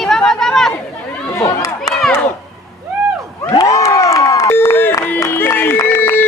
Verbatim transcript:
¡Vamos, vamos! ¡Vamos!